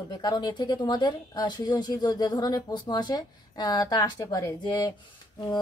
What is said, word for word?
কারণ এ থেকে তোমাদের সৃজনশীল যে ধরনের প্রশ্ন আসে তা আসতে পারে যে